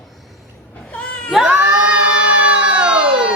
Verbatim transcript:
Yo!